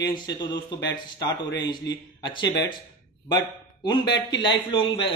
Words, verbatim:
से तो दोस्तों बैट्स स्टार्ट हो रहे हैं इजली अच्छे बैट्स, बट उन बैट की लाइफ लॉन्ग